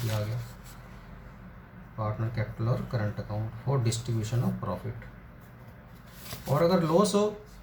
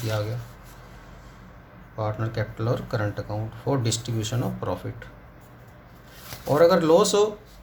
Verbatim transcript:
ये आ गया partner capital और current account for distribution of profit. और अगर लॉस हो